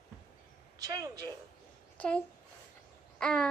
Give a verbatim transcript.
Changing. Change. Uh.